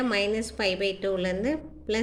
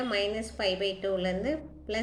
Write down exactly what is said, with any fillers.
minus five by டூலேருந்து plus